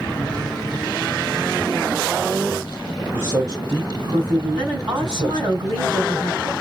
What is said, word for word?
Such deep confidence. Then an odd smile gleamed over her.